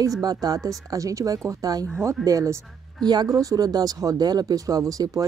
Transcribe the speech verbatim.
três batatas, a gente vai cortar em rodelas. E a grossura das rodelas, pessoal, você pode